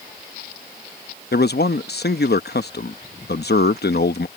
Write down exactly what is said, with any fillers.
There was one singular custom observed in old